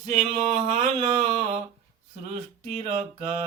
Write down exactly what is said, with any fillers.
ସେ ମହାନ ସୃଷ୍ଟିର